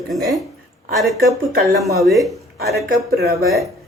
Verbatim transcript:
இருக்குங்க. அரை கப்பு கடல மாவு, அரை கப் ரவை,